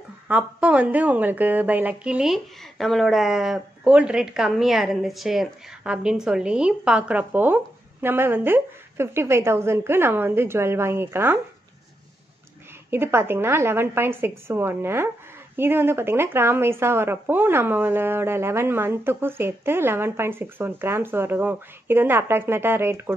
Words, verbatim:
அப்போ வந்து உங்களுக்கு பை லக்கிலி நம்மளோட கோல்ட் ரேட் கம்மியாக இருந்துச்சு அப்படின்னு சொல்லி பார்க்குறப்போ நம்ம வந்து ஃபிஃப்டி ஃபைவ் தௌசண்ட்க்கு நம்ம வந்து ஜுவல் வாங்கிக்கலாம். இது பார்த்தீங்கன்னா லெவன் பாயிண்ட் சிக்ஸ் ஒன்று. இது வந்து பார்த்தீங்கன்னா கிராம் வைஸாக வரப்போ நம்மளோட லெவன் மந்த்துக்கும் சேர்த்து eleven point six one grams வருதும். இது வந்து அப்ராக்சிமேட்டாக ரேட்